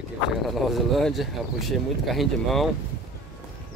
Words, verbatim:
Chegando na Nova Zelândia, eu puxei muito carrinho de mão.